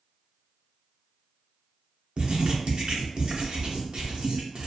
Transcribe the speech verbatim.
(no speech)